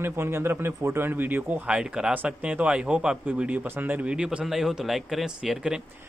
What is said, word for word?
अपने फ़ोन के अंदर अपने फोटो एंड वीडियो को हाइड करा सकते हैं। तो आई होप आपको वीडियो पसंद है। वीडियो पसंद आई हो तो लाइक करें, शेयर करें।